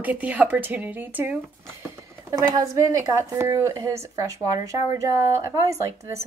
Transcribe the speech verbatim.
get the opportunity to. Then my husband got through his freshwater shower gel. I've always liked this